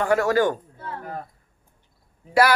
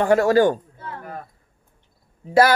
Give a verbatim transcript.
Makano-uno. Da